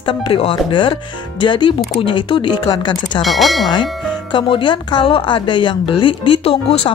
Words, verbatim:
sistem pre-order. Jadi bukunya itu diiklankan secara online. Kemudian kalau ada yang beli, ditunggu sampai